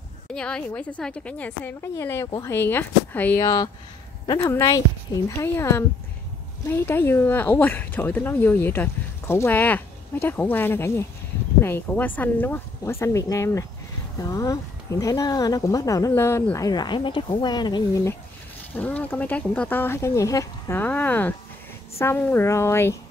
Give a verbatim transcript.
Cả nhà ơi, Hiền quay sơ sơ cho cả nhà xem cái dưa leo của Hiền á. Thì uh, đến hôm nay Hiền thấy uh, mấy trái dưa, ủa quên, trời tính nói dưa vậy trời, khổ qua, mấy trái khổ qua nè cả nhà. Cái này khổ qua xanh đúng không? Khổ qua xanh Việt Nam nè. Đó, Hiền thấy nó nó cũng bắt đầu nó lên lại rải mấy trái khổ qua nè cả nhà nhìn nè. Đó, có mấy trái cũng to to hết cả nhà ha. Đó. Xong rồi